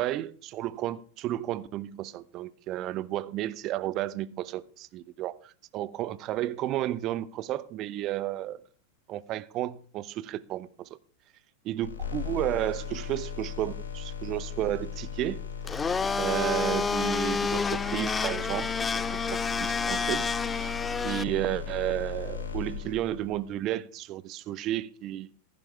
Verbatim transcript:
sur le compte, sur le compte de Microsoft. Donc, euh, le boîte mail, c'est arobase Microsoft. On, on travaille comme un environnement Microsoft, mais euh, en fin de compte, on sous-traite pour Microsoft. Et du coup, euh, ce que je fais, c'est que je, vois, que je reçois des tickets euh, des entreprises, par exemple, et, euh, où les clients nous demandent de l'aide sur des sujets qui